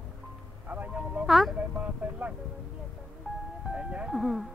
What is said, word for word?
Hả?